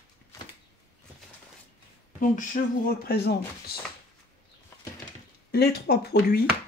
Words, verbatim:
Donc je vous représente les trois produits.